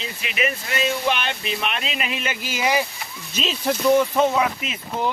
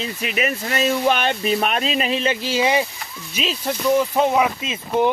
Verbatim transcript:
Incidence नहीं हुआ है, बीमारी नहीं लगी है। जिस दो सौ अड़तीस को